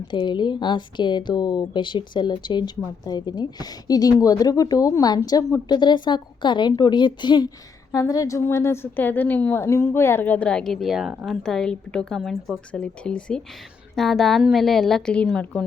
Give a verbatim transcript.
ಅಂತೇಳಿ ಹಾಸಿಗೆದು ಬೆಡ್ಶೀಟ್ಸ್ ಎಲ್ಲ ಚೇಂಜ್ ಮಾಡ್ತಾಯಿದ್ದೀನಿ. ಇದು ಹಿಂಗೆ ಒದ್ರುಬಿಟ್ಟು ಮಂಚ ಮುಟ್ಟಿದ್ರೆ ಸಾಕು ಕರೆಂಟ್ ಹೊಡಿಯುತ್ತೆ, ಅಂದರೆ ಜುಮ್ ಅನ್ನಿಸುತ್ತೆ. ಅದು ನಿಮ್ಮ ನಿಮಗೂ ಯಾರಿಗಾದ್ರೂ ಆಗಿದೆಯಾ ಅಂತ ಹೇಳ್ಬಿಟ್ಟು ಕಮೆಂಟ್ ಬಾಕ್ಸಲ್ಲಿ ತಿಳಿಸಿ. ಅದಾದಮೇಲೆ ಎಲ್ಲ ಕ್ಲೀನ್ ಮಾಡ್ಕೊಂಡು